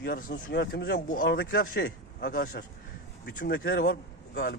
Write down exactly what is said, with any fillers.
Yarısını sünger temizliyorum. Bu aradakiler şey arkadaşlar. Bitumdakileri var galiba.